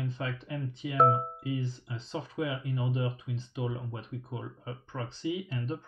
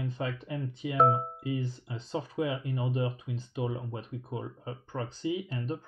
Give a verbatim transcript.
In fact, M T M is a software in order to install what we call a proxy, and the